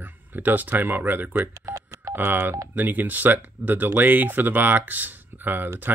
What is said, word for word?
It does time out rather quick. Uh, then you can set the delay for the Vox, uh, the time